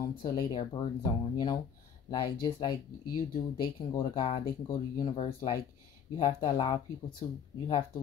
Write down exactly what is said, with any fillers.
um, to lay their burdens on, you know, like just like you do, they can go to God, they can go to the universe. Like you have to allow people to, you have to